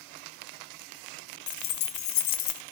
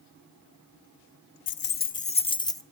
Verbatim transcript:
(no speech)